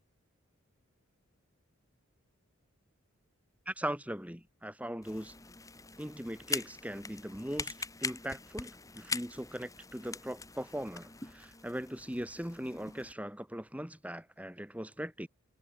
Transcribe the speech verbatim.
That sounds lovely. I found those intimate gigs can be the most impactful. You feel so connected to the pro- performer. I went to see a symphony orchestra a couple of months back and it was breathtaking.